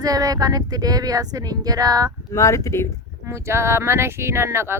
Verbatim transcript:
Zebee kan itti deebi'aa siniin jedha. Maalitti deebite? Mucaa mana ishii nannaqaa